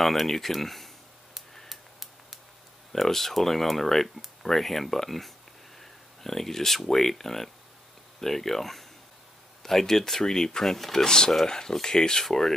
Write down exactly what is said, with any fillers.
and then you can, that was holding on the right right hand button, and then you just wait and it, there you go. I did three D print this uh, little case for it.